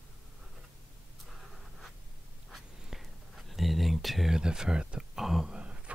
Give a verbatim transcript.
leading to the Firth of